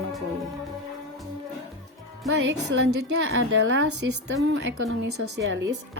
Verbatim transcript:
Baik, selanjutnya adalah sistem ekonomi sosialis